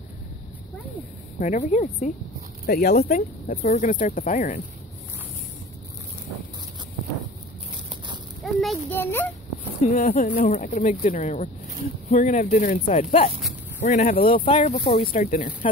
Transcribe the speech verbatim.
Right. Right over here, see? That yellow thing? That's where we're going to start the fire in. Gonna make dinner? no, no, we're not going to make dinner. We're, we're going to have dinner inside. But we're going to have a little fire before we start dinner. How